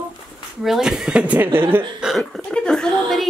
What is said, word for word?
Really? It didn't. Look at this little bitty